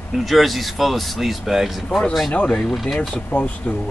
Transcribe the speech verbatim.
New Jersey's full of sleaze bags. As far as I know, they were they're supposed to